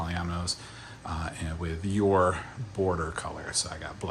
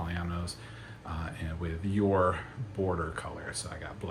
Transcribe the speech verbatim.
polyominoes uh, and with your border color. So I got black.